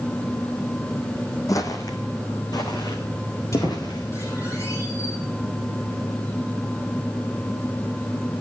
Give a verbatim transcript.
(no speech)